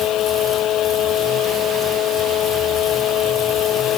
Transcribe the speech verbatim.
(no speech)